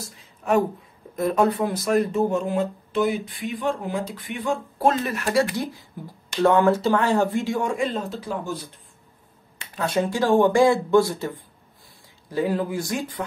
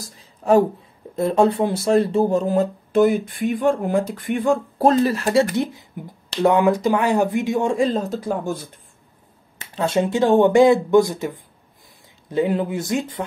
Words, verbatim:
مينجس او الالفا ميثايل دوبا روماتويد فيفر روماتيك فيفر، كل الحاجات دي لو عملت معاها في دي ار ال هتطلع بوزيتيف. عشان كده هو باد بوزيتيف لانه بيزيد في